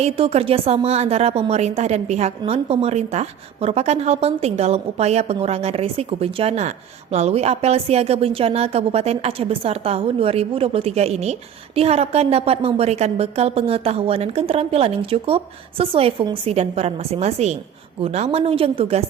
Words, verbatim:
Itu kerjasama antara pemerintah dan pihak non-pemerintah merupakan hal penting dalam upaya pengurangan risiko bencana. Melalui apel siaga bencana Kabupaten Aceh Besar tahun dua ribu dua puluh tiga ini, diharapkan dapat memberikan bekal pengetahuan dan keterampilan yang cukup sesuai fungsi dan peran masing-masing, guna menunjang tugas